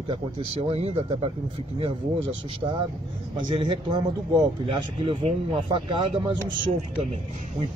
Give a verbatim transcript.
o que aconteceu ainda, até para que não fique nervoso, assustado, mas ele reclama do golpe, ele acha que levou uma facada, mas um soco também. Um